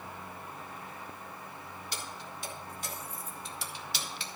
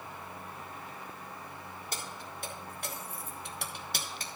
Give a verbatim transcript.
(no speech)